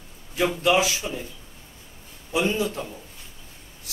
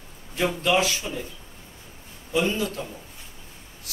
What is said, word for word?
যোগ দর্শনের অন্যতম